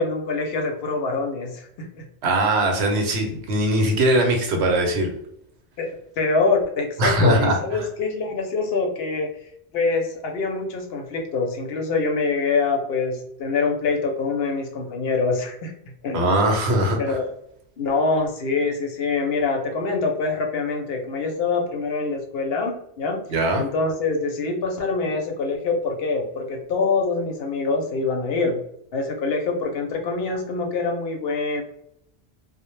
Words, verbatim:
en un colegio de puros varones. Ah, o sea, ni, si- ni, ni siquiera era mixto para decir. Pe- Peor, exacto. ¿Y sabes qué es lo gracioso? Que pues había muchos conflictos. Incluso yo me llegué a pues tener un pleito con uno de mis compañeros. Ah, Pero no, sí, sí, sí. Mira, te comento pues rápidamente. Como yo estaba primero en la escuela, ¿ya? ya. Entonces decidí pasarme a ese colegio. ¿Por qué? Porque todos mis amigos se iban a ir a ese colegio porque entre comillas como que era muy bueno